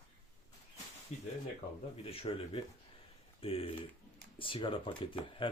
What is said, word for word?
Bir de ne kaldı? Bir de şöyle bir e, sigara paketi. Her